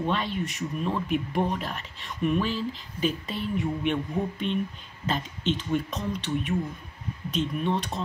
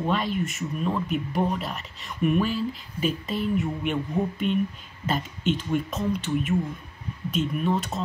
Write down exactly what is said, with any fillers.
why you should not be bothered when the thing you were hoping that it will come to you did not come.